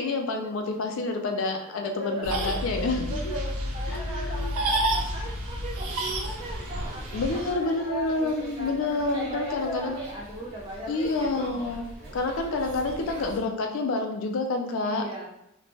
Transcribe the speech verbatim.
Ini yang paling memotivasi daripada ada teman berangkatnya ya. Benar, benar, benar. Kan kadang-kadang, iya, karena kan kadang-kadang kita nggak berangkatnya bareng juga kan Kak.